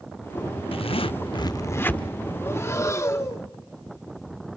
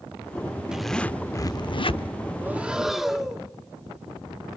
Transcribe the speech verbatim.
(no speech)